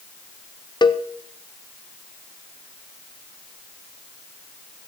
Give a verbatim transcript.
(no speech)